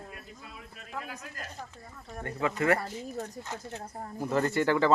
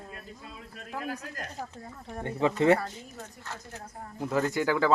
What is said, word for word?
देखिपे मु धरी एटा गोटे